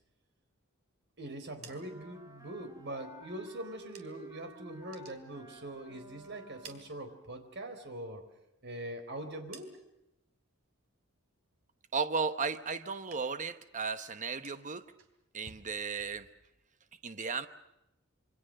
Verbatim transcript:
It is a very good book, but you also mentioned you, you have to hear that book. So is this like a, some sort of podcast or uh, audiobook? Oh well, I I downloaded it as an audiobook in the in the